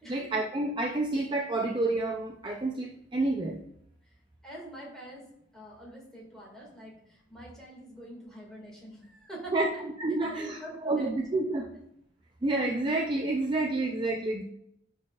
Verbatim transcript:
Like I can I can sleep at auditorium, I can sleep anywhere. As my parents uh, always say to others, like my child is going to hibernation. I don't know that. Yeah, exactly, exactly, exactly.